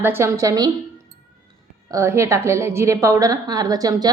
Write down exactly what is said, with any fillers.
अर्धा चमचा मी हे टाकलेलं आहे जिरे पावडर, अर्धा चमचा